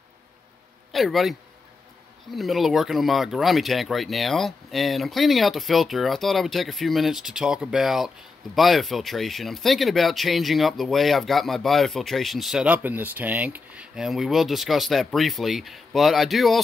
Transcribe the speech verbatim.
Hey everybody, I'm in the middle of working on my gourami tank right now, and I'm cleaning out the filter. I thought I would take a few minutes to talk about the biofiltration. I'm thinking about changing up the way I've got my biofiltration set up in this tank, and we will discuss that briefly, but I do also